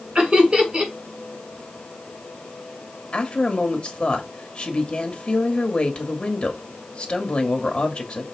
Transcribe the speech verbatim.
After a moment's thought, she began feeling her way to the window, stumbling over objects at